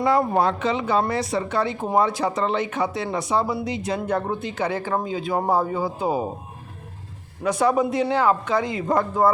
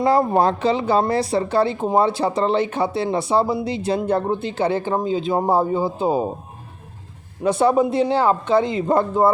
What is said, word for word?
વાંકલ ગામે સરકારી કુમાર છાત્રાલય ખાતે નશાબંધી જનજાગૃતિ કાર્યક્રમ યોજવામાં આવ્યો હતો. નશાબંધી અને આબકારી વિભાગ દ્વારા